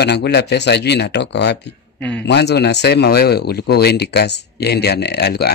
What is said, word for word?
wanakula pesa juu inatoka wapi? Mm. Mwanzo unasema wewe ulikuwa uendi kazi, yeye ndiye alikuwa